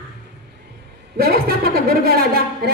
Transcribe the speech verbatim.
ವ್ಯವಸ್ಥಾಪಕ ಗುರುಗಳಾದ